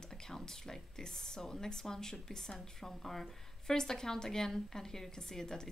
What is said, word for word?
account like this. So next one should be sent from our first account again, and here you can see that it